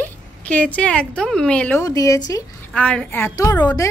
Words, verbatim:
কেচে একদম মেলেও দিয়েছি। আর এত রোদে